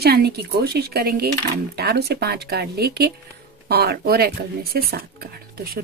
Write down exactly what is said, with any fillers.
जानने की कोशिश करेंगे हम। टारो से पांच कार्ड लेके और ओरेकल में से सात कार्ड। तो शुरू